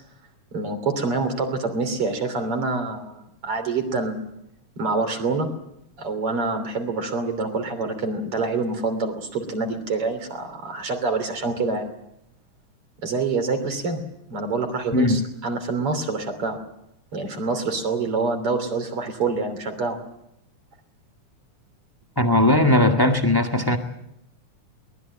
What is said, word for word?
من كتر ما هي مرتبطة بميسي شايفة إن أنا عادي جدا مع برشلونة، أو أنا بحب برشلونة جدا وكل حاجة، ولكن ده لعيبي المفضل وأسطورة النادي بتاعي، فهشجع باريس عشان كده يعني. زي زي كريستيانو، ما أنا بقول لك راح مم. يوفنتوس، أنا في النصر بشجعه، يعني في النصر السعودي اللي هو الدوري السعودي صباح الفل يعني بشجعه. أنا والله ما بفهمش الناس مثلا